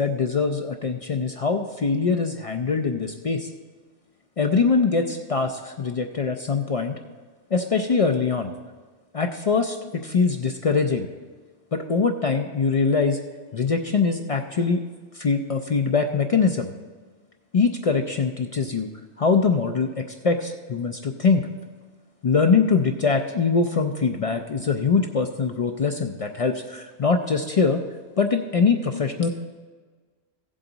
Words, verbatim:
that deserves attention is how failure is handled in this space. Everyone gets tasks rejected at some point, especially early on. At first, it feels discouraging, but over time, you realize rejection is actually a feedback mechanism. Each correction teaches you how the model expects humans to think. Learning to detach ego from feedback is a huge personal growth lesson that helps not just here, but in any professional